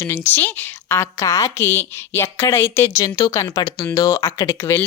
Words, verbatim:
నుంచి ఆ కాకి ఎక్కడైతే జంతువు కనపడుతుందో అక్కడికి వెళ్ళి